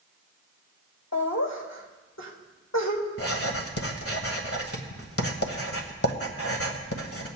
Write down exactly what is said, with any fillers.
(no speech)